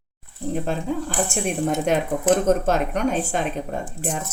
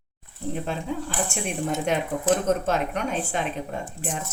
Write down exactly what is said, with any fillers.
இங்கே பாருங்கள், அரைச்சது இது மாதிரி தான் இருக்கும். கொரு கொருப்பாக அரைக்கணும், நைஸாக அரைக்கக்கூடாது. இப்படி அரைச்சி